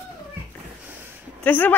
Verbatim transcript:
这是外